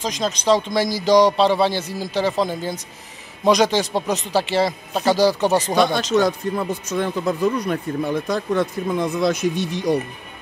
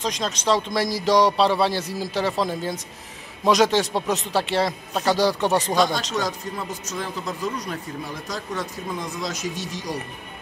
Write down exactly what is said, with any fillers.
Coś na kształt menu do parowania z innym telefonem, więc może to jest po prostu takie, taka dodatkowa słuchaweczka. Ta akurat firma, bo sprzedają to bardzo różne firmy, ale ta akurat firma nazywa się Vivi O.